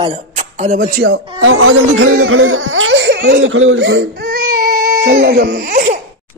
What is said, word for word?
आजा आजा बच्ची आओ आओ आ जल्दी खड़े हो खड़े हो खड़े हो खड़े हो खड़े चलना चलना